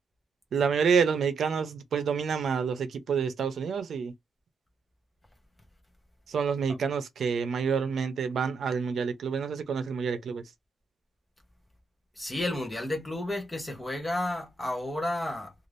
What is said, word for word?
La mayoría de los mexicanos pues dominan a los equipos de Estados Unidos y son los mexicanos que mayormente van al Mundial de Clubes. No sé si conoces el Mundial de Clubes. Sí, el Mundial de Clubes que se juega ahora